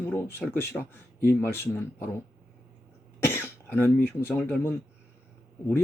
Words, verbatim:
으로 살 것이라. 이 말씀은 바로 하나님의 형상을 닮은 우리